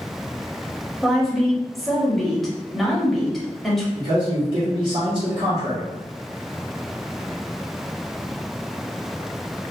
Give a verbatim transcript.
five beat, seven beat, nine beat, and... Because you've given me signs to the contrary.